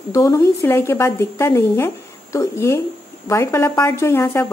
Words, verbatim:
दोनों ही सिलाई के बाद दिखता नहीं है, तो ये व्हाइट वाला पार्ट जो है यहाँ से आप